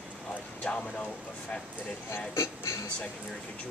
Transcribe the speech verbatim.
uh, domino effect that it had in the second year. Could you